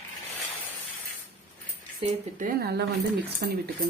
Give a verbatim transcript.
சேர்த்துட்டு நல்லா வந்து மிக்ஸ் பண்ணி விட்டுக்கோங்க.